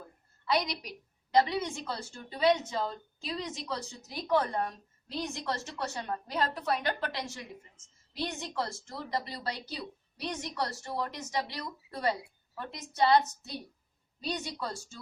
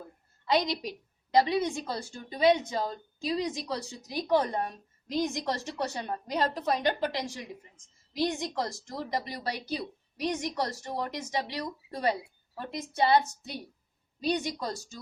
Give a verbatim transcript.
I repeat, W is equals to twelve joule, Q is equals to three coulomb, V is equals to question mark. We have to find out potential difference. V is equals to W by Q. V is equals to, what is W? twelve. What is charge? three. V is equals to